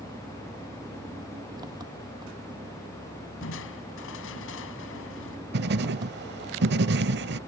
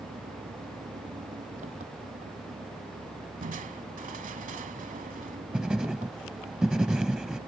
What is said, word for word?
(no speech)